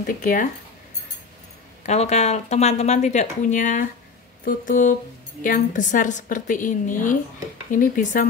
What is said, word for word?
cantik ya. Kalau teman-teman tidak punya tutup yang besar seperti ini, ini bisa